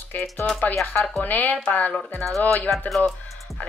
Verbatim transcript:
que esto es para viajar con él, para el ordenador, llevártelo al